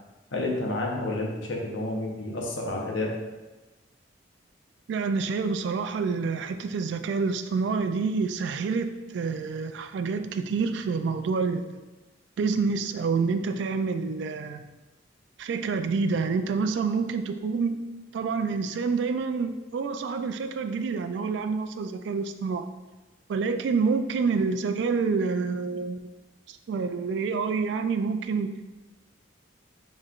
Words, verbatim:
هل انت معاه ولا انت شايف ان هو بيأثر على الاداء؟ لا، أنا شايف بصراحة ال- حتة الذكاء الاصطناعي دي سهلت آه، حاجات كتير في موضوع البيزنس، أو إن أنت تعمل آه، فكرة جديدة. يعني أنت مثلا ممكن تكون، طبعا الإنسان دايما هو صاحب الفكرة الجديدة، يعني هو اللي عامل أصلا الذكاء الاصطناعي. ولكن ممكن الذكاء ال ال إيه آي يعني ممكن